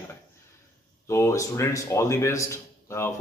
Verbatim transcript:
तो students all the best